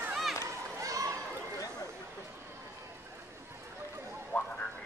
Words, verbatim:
one hundred